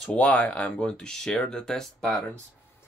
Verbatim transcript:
That's why I'm going to share the test patterns